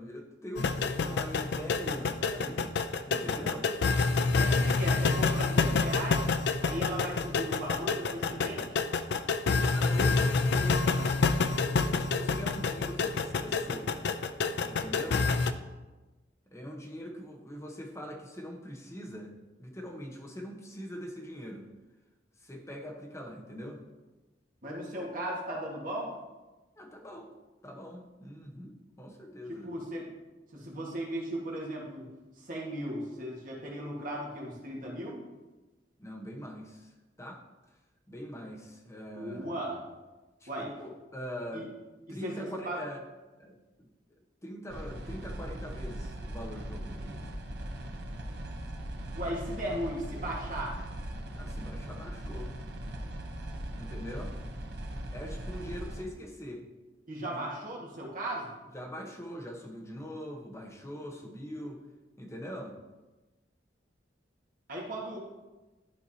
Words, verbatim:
É um dinheiro que você fala que você não precisa, literalmente, você não precisa desse dinheiro. Você pega e aplica lá, entendeu? Mas no seu caso tá dando bom? Ah, tá bom, tá bom. Uhum, com certeza. Tipo, você, se você investiu, por exemplo, cem mil, você já teria lucrado o quê? Uns trinta mil? Não, bem mais, tá? Bem mais. Uh, Ué, tipo, uai, uh, e, e trinta, quarenta, trinta, trinta, quarenta vezes o valor que eu tenho. Uai, se der ruim, se baixar? Ah, se baixar, baixou. Entendeu? É tipo um dinheiro pra você esquecer. E já baixou no seu caso? Já baixou, já subiu de novo, baixou, subiu, entendeu? Aí quando,